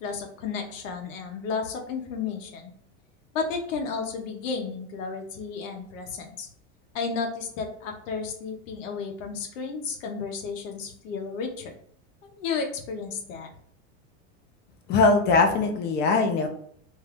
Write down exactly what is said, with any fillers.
loss of connection, and loss of information. But it can also be gained in clarity and presence. I noticed that after sleeping away from screens, conversations feel richer. You experience that. Well, definitely, yeah, you know.